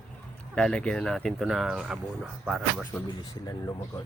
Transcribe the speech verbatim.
lalagyan na natin to ng abono para mas mabilis silang lumagot.